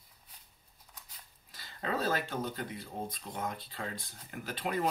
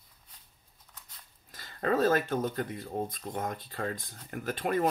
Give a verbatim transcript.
I really like the look of these old school hockey cards, and the twenty-one